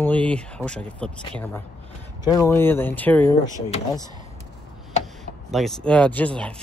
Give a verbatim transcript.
I wish I could flip this camera. Generally, the interior, I'll show you guys. Like it's uh, just